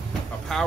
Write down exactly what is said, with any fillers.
a power